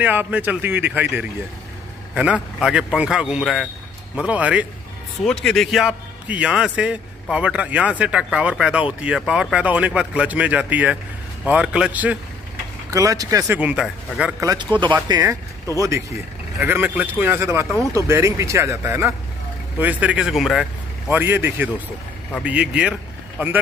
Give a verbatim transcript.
आप में चलती हुई दिखाई दे रही है है ना। आगे पंखा घूम रहा है, मतलब अरे सोच के देखिए आप कि यहाँ से पावर यहाँ से ट्रक पावर पैदा होती है, पावर पैदा होने के बाद क्लच में जाती है, और क्लच क्लच कैसे घूमता है। अगर क्लच को दबाते हैं तो वो देखिए, अगर मैं क्लच को यहाँ से दबाता हूँ तो बेरिंग पीछे आ जाता है ना, तो इस तरीके से घूम रहा है। और ये देखिए दोस्तों, अभी ये गियर अंदर